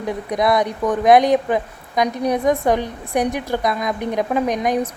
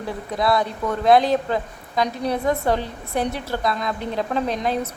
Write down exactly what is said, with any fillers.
இருக்கிறார். இப்போ ஒரு வேலையை கண்டினியூஸாக சொல் செஞ்சிட்ருக்காங்க அப்படிங்கிறப்ப நம்ம என்ன யூஸ்